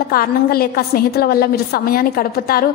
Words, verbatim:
కారణంగా లేక స్నేహితుల వల్ల మీరు సమయాన్ని గడుపుతారు.